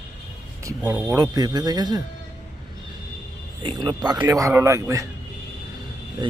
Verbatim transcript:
কি বড় বড় পেঁপে দেখেছে, এইগুলো পাকলে ভালো লাগবে।